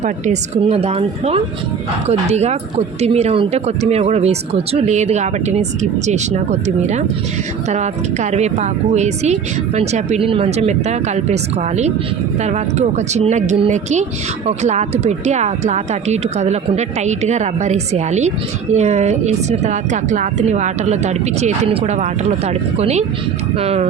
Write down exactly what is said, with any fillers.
పట్టేసుకున్న దాంట్లో కొద్దిగా కొత్తిమీర ఉంటే కొత్తిమీర కూడా వేసుకోవచ్చు, లేదు కాబట్టి నేను స్కిప్ చేసిన కొత్తిమీర. తర్వాతకి కరివేపాకు వేసి మంచిగా పిండిని మంచిగా మెత్తగా కలిపేసుకోవాలి. తర్వాతకి ఒక చిన్న గిన్నెకి ఒక క్లాత్ పెట్టి ఆ క్లాత్ అటు ఇటు కదలకుండా టైట్గా రబ్బర్ వేసేయాలి. వేసిన తర్వాత ఆ క్లాత్ని వాటర్లో తడిపి చేతిని కూడా వాటర్లో తడుపుకొని